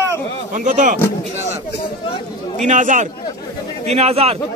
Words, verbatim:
কত তিন হাজার তিন হাজার